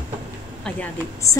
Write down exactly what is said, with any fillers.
Ayan din.